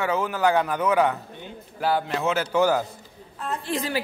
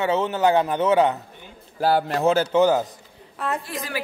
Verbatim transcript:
Número uno, la ganadora, la mejor de todas. Ah, y si me